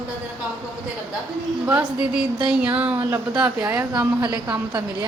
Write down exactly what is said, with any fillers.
ਦਾ ਕੰਮ ਕੰਮ ਤੇ ਲੱਭਦਾ ਕਿ ਨਹੀਂ? ਬਸ ਦੀਦੀ ਇਦਾਂ ਹੀ ਆ, ਲੱਭਦਾ ਪਿਆ ਆ ਕੰਮ, ਹਲੇ ਕੰਮ ਤਾਂ ਮਿਲਿਆ